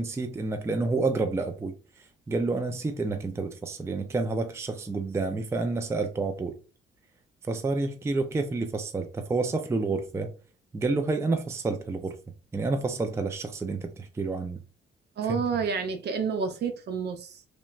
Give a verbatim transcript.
نسيت انك، لانه هو اقرب لابوي، قال له انا نسيت انك انت بتفصل، يعني كان هذاك الشخص قدامي فانا سألته على طول. فصار يحكي له كيف اللي فصلتها، فوصف له الغرفة، قال له هاي انا فصلت الغرفة، يعني انا فصلتها للشخص اللي انت بتحكي له عنه. فهمت اه، علي؟ يعني كأنه وسيط في النص.